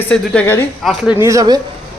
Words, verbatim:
এই দুইটা গাড়ি আসলে নিয়ে যাবে।